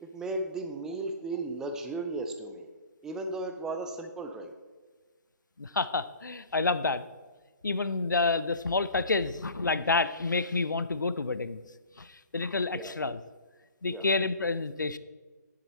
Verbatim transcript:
It made the meal feel luxurious to me, even though it was a simple drink. I love that. Even the, the small touches like that make me want to go to weddings. The little Yeah, extras, the yeah. care in presentation.